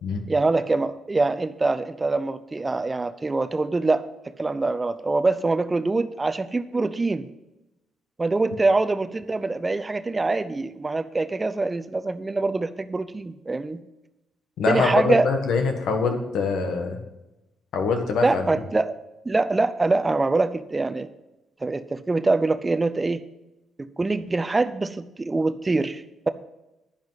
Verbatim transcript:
إمم. يعني أقول لك يا يعني أنت أنت لمّا بت يعني هتطير وهتاكل دود لأ، الكلام ده غلط، هو بس هُم بياكلوا دود عشان فيه بروتين، ما دوّة عوض البروتين ده ب بأي حاجة تانية عادي، ما إحنا كده كده أصلًا الإنسان أصلًا منا برضه بيحتاج بروتين فاهمني؟ لأ تاني أنا باقول لك بقى حاجة تلاقيني اتحولت اتحولت بقى لأ فعلًا. لأ لأ لأ لأ ما أنا باقول لك أنت يعني الت التفكير بتاعك بيقول لك إيه، اللي هو أنت إيه، يكون ليك جناحات بس تط وبتطير.